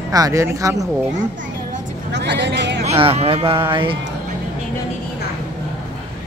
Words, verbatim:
อ่าเดินครับผมน้องขาเดินเองอ่าบ๊ายบายเองเดินดีๆนะ